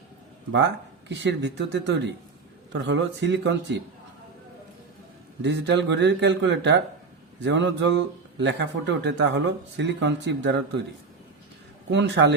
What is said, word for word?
বা কিসের ভিত্তিতে তৈরি? তোর হলো সিলিকন চিপ। ডিজিটাল ঘড়ির ক্যালকুলেটর যে অনুজ্জ্বল লেখা ফুটে ওঠে তা হলো সিলিকন চিপ দ্বারা তৈরি। কোন সালে